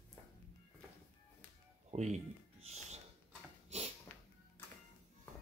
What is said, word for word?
Please.